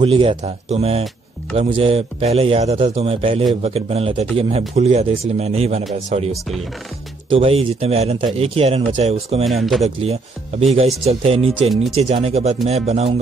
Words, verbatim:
भूल गया था, तो मैं अगर मुझे पहले याद आता तो मैं पहले बकेट बना लेता। ठीक है, मैं भूल गया था इसलिए मैं नहीं बना पाया, सॉरी उसके लिए। तो भाई जितना भी आयरन था, एक ही आयरन बचा है, उसको मैंने अंदर रख लिया। अभी गाइस चलते हैं नीचे। नीचे जाने के बाद मैं बनाऊंगा